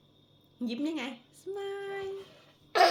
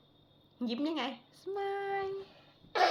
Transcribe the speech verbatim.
ยิ้มยังไงสมาย